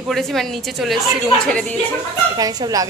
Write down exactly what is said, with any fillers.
করেছি, মানে নিচে চলে এসেছি, রুম ছেড়ে দিয়েছি, এখানে সব লাগে।